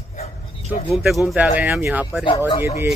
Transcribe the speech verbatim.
तो घूमते घूमते आ गए हम यहाँ पर, और ये भी